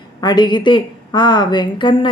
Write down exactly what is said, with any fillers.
అడిగితే ఆ వెంకన్న